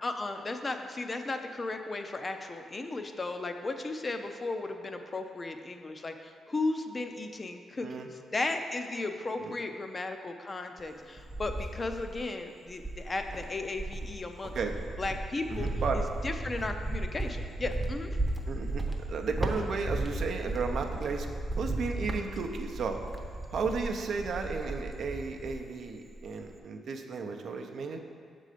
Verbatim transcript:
Uh-uh, that's not see, that's not the correct way for actual English though. Like what you said before would have been appropriate English. Like who's been eating cookies? That is the appropriate grammatical context. But because again, the the, a- the A A V E amongst Okay, black people is but different in our communication. Yeah. hmm mhm, the correct way, as you say, a grammatical is who's been eating cookies. So, how do you say that in, in A A V in, in this language? How do you mean it?